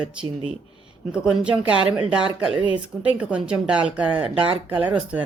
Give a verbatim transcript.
వచ్చింది. ఇంకా కొంచెం క్యారమెల్ డార్క్ కలర్ వేసుకుంటే ఇంకా కొంచెం డార్క్ డార్క్ కలర్ వస్తుంది.